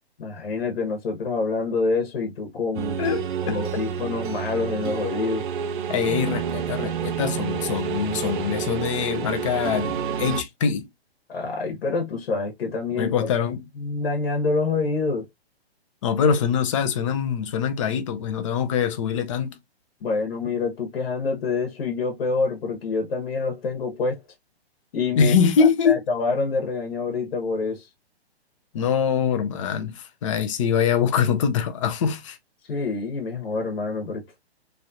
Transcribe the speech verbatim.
Imagínate nosotros hablando de eso y tú con, con audífonos malos en los oídos. Ey, ey, respeta, respeta, son, son, son esos de marca H P. Ay, pero tú sabes que Me también te costaron. están dañando los oídos. No, pero suenan, o sea, suenan, suenan claritos, pues no tengo que subirle tanto. Bueno, mira, tú quejándote de eso y yo peor, porque yo también los tengo puestos. Y me, me acabaron de regañar ahorita por eso. No, hermano. Ahí sí, vaya a buscar otro trabajo. Sí, mejor, hermano, porque